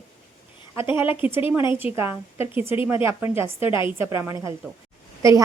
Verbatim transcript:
आता ह्याला खिचडी म्हणायची का, तर खिचडीमध्ये आपण जास्त डाळीचं प्रमाण घालतो.